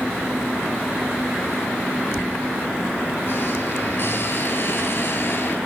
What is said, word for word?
(no speech)